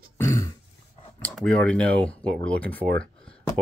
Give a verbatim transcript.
we already know what we're looking for.